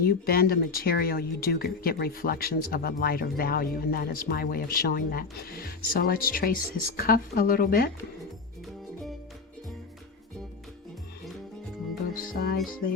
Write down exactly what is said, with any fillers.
You bend a material, you do get reflections of a lighter value, and that is my way of showing that. So let's trace his cuff a little bit on both sides there.